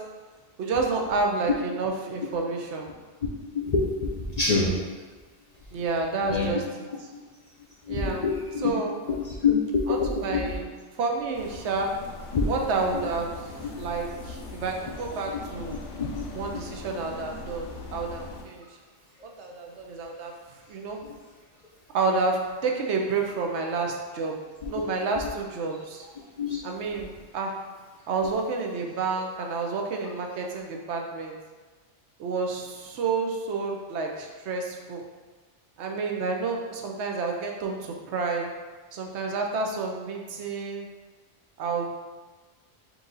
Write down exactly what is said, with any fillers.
we just don't have like enough information. True. Yeah, that's Yeah. just it. Yeah. So onto my for me, Sha, what I would have like if I could go back to one decision I would have done, I would have finished. What I would have done is I would have, you know, I would have taken a break from my last job. No, my last two jobs. I mean, ah, I was working in the bank and I was working in marketing department. It was so so like stressful. I mean, I know sometimes I'll get home to cry. Sometimes after some meeting, I'll